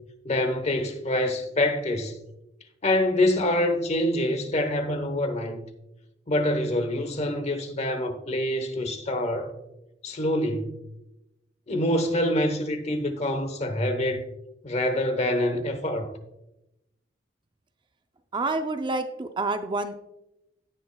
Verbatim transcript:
them takes price practice. And these aren't changes that happen overnight, but a resolution gives them a place to start slowly. Emotional maturity becomes a habit rather than an effort. I would like to add one